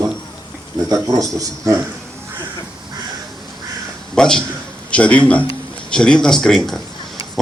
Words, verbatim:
Не так просто все. Бачите? Чарівна, чарівна скринька.